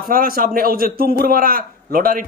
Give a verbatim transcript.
আপনারা সামনে ও যে তুম্বুর মারা লটারি